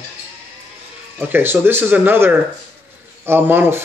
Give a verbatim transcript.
Okay, so this is another uh, mono